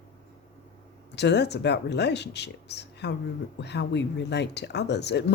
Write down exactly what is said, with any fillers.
So that's about relationships, how we, how we relate to others. It